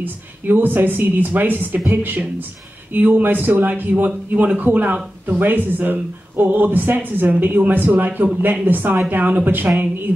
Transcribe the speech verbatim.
You also see these racist depictions. You almost feel like you want, you want to call out the racism or, or the sexism, but you almost feel like you're letting the side down or betraying either